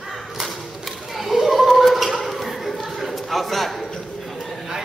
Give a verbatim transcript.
Outside.